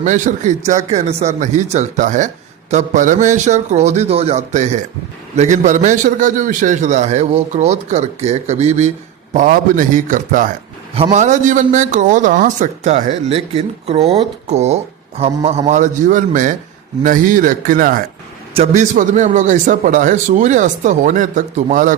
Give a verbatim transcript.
परमेश्वर की इच्छा के अनुसार नहीं चलता है तब परमेश्वर क्रोधित हो जाते हैं। लेकिन परमेश्वर का जो विशेषता है वो क्रोध करके कभी भी पाप नहीं करता है। हमारा जीवन में क्रोध आ सकता है, लेकिन क्रोध को हम हमारे जीवन में नहीं रखना है। छब्बीस पद में हम लोग ऐसा पढ़ा है, सूर्य अस्त होने तक तुम्हारा